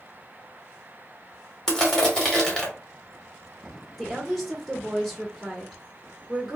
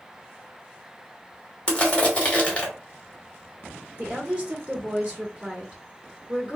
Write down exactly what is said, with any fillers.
The eldest of the boys replied, "We're going